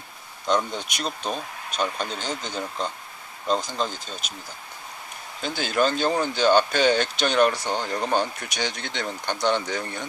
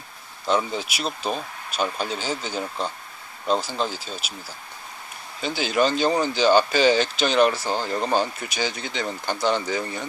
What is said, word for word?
나름대로 취급도 잘 관리를 해야 되지 않을까 라고 생각이 되어집니다. 현재 이러한 경우는 이제 앞에 액정이라 그래서 이것만 교체해 주게 되면 간단한 내용이긴